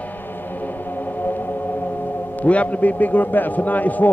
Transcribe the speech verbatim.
We happen to be bigger and better for ninety-four.